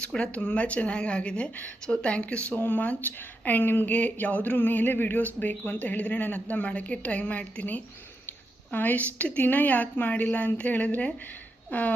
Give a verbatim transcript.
ಕೂಡ ತುಂಬ ಚೆನ್ನಾಗಾಗಿದೆ. So thank you so much. And ನಿಮಗೆ ಯಾವುದ್ರ ಮೇಲೆ ವಿಡಿಯೋಸ್ ಬೇಕು ಅಂತ ಹೇಳಿದರೆ ನಾನು ಅದನ್ನ ಮಾಡೋಕ್ಕೆ ಟ್ರೈ ಮಾಡ್ತೀನಿ. ಇಷ್ಟು ದಿನ ಯಾಕೆ ಮಾಡಿಲ್ಲ ಅಂತ ಹೇಳಿದ್ರೆ